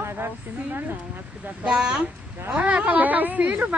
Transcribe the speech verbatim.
Mas a piscina não dá não, acho que dá só. Dá? Dá. Ah, coloca auxílio, vai.